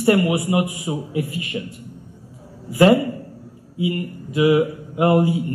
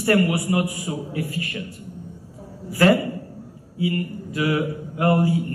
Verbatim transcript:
system was not so efficient. Then, in the early